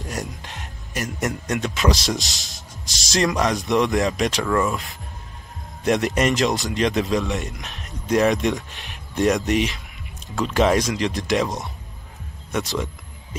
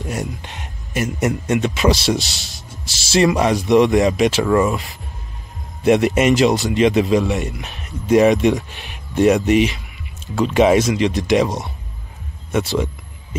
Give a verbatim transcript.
and in, in, in the process seem as though they are better off. They are the angels and you're the villain. They are the they are the good guys and you're the devil. That's what